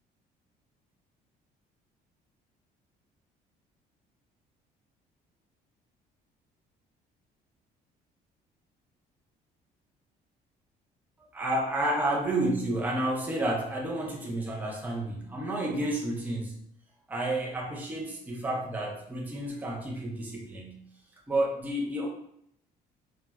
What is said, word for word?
I, I, I agree with you, and I'll say that I don't want you to misunderstand me. I'm not against routines. I appreciate the fact that routines can keep you disciplined. But the, the